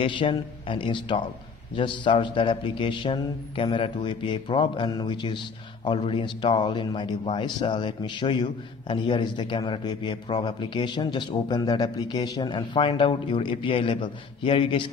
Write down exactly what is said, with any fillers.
and install. Just search that application Camera two A P I Probe, and which is already installed in my device. Uh, let me show you. And here is the Camera two A P I Probe application. Just open that application and find out your A P I label. Here you guys